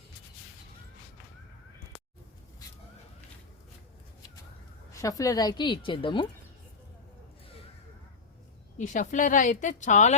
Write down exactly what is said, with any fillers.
షఫ్లర్ రాయికి ఇచ్చేద్దాము. ఈ షఫ్లర్ రాయి అయితే చాలా